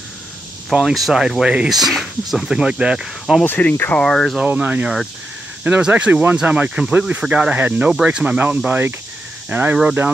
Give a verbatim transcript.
falling sideways, something like that, almost hitting cars, a whole nine yards. And there was actually one time I completely forgot I had no brakes on my mountain bike, and I rode down